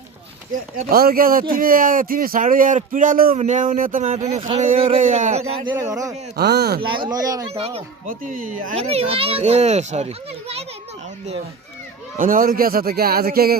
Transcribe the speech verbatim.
अरू के त तिमी तिमी साडू यार पिडालो भन्ने आउने त माटो नि खाने यो रे यार अँ लगाएर नि त बत्ती आएर ए सरी अनि अरू के छ त के आज के के